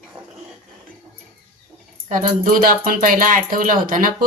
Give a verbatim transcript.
कारण दूध आपण पहिला आठवलं होतं ना